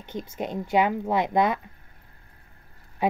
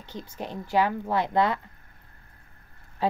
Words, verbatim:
keeps getting jammed like that. I